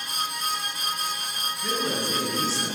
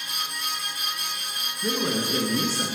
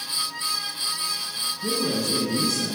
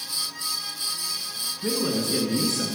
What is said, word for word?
Finland in Nissan.